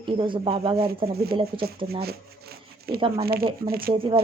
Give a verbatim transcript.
ఈరోజు బాబాగారు తన బిడ్డలకు చెప్తున్నారు. ఇక మనదే మన చేతి